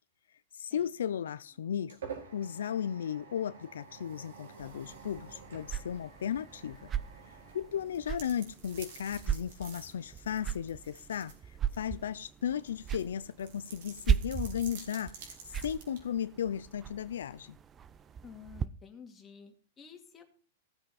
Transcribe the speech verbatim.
Se o celular sumir, usar o e-mail ou aplicativos em computadores públicos pode ser uma alternativa. E planejar antes, com backups e informações fáceis de acessar, faz bastante diferença para conseguir se reorganizar sem comprometer o restante da viagem. Hum, entendi. E se